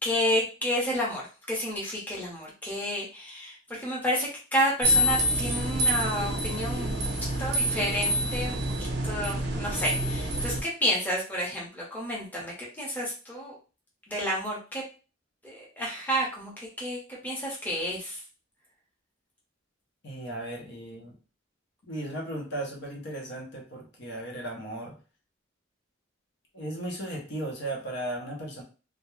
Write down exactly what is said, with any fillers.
qué, qué es el amor, qué significa el amor, qué... Porque me parece que cada persona tiene una opinión un poquito diferente, un poquito, no sé. Entonces, ¿qué piensas, por ejemplo? Coméntame, ¿qué piensas tú del amor? ¿Qué, eh, ajá, como que, qué, qué piensas que es? Eh, a ver, eh, y es una pregunta súper interesante porque, a ver, el amor es muy subjetivo, o sea, para una persona.